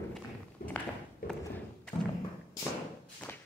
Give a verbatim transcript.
(no speech)